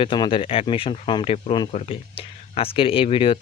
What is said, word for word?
তোমাদের অ্যাডমিশন ফর্মটি পূরণ করবে। আজকের এই ভিডিওতে